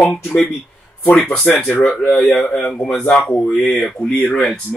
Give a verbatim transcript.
to maybe forty percent ya ngoma zako yeye kulia royalties.